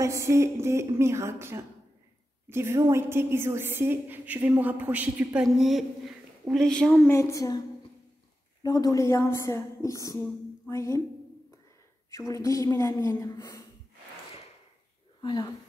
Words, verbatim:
passer des miracles. Des vœux ont été exaucés. Je vais me rapprocher du panier où les gens mettent leur doléance ici. Vous voyez? Je vous le dis, j'ai mis la mienne. Voilà.